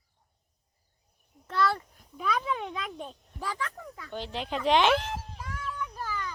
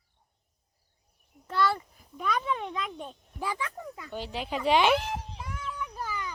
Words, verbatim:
ওই দেখা যায়।